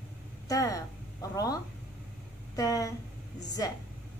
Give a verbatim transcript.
تا را تا ز